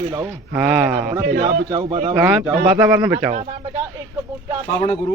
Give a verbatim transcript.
हाँ, ਪੰਜਾਬ ਬਚਾਓ, ਵਾਤਾਵਰਨ ਬਚਾਓ, ਵਾਤਾਵਰਨ ਬਚਾਓ। ਆਪਣਾ ਗੁਰੂ